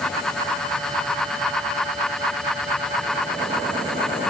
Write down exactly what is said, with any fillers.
(no speech)